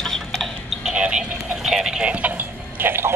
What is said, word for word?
Candy, candy cane, candy corn.